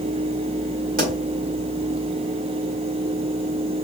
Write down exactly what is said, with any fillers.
(no speech)